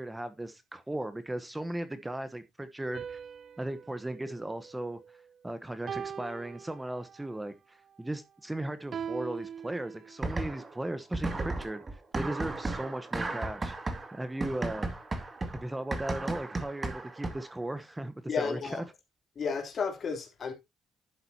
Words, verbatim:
to have this core, because so many of the guys like Pritchard, I think Porzingis is also uh, contracts expiring, and someone else too. Like, you just, it's gonna be hard to afford all these players. Like, so many of these players, especially Pritchard, they deserve so much more cash. Have you uh, have you thought about that at all? Like, how you're able to keep this core with the yeah, salary cap? Yeah, it's tough because I'm